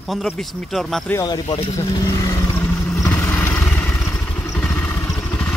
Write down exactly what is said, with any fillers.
पन्ध्र बीस मिटर मात्रै अगाडि बढेको छ।